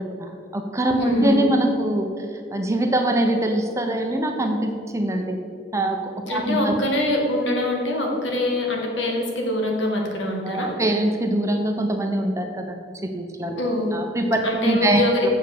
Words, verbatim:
ఒక్కరముంటేనే హుహు. మనకు ఆహ్, జీవితం అనేది తెలుస్తదని నాకనిపించిందండి. ఆహ్, ఒక అంటే కొందరు ఒక్కరే ఉండడం అంటే ఒక్కరే అంటే పేరెంట్స్‌కి దూరంగా బతకడం అంటారా? పేరెంట్స్‌కి దూరంగా కొంతమంది ఉంటారు కదండీ సిటీస్‌లలో హ్మ్. ఆహ్, ప్రిపర్ అంటే ఈ ఉద్యోగ రీ టైమ్స్‌లో